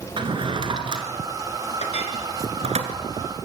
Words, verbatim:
(no speech)